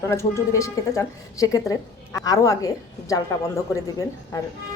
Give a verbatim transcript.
আপনারা ঝোল যদি বেশি খেতে চান সেক্ষেত্রে আরও আগে জালটা বন্ধ করে দিবেন। আর